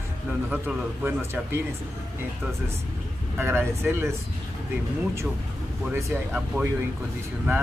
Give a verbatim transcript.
nosotros los buenos chapines. Entonces agradecerles de mucho por ese apoyo incondicional.